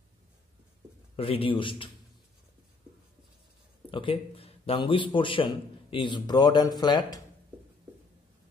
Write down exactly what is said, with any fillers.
reduced. Okay, the unguis portion is broad and flat,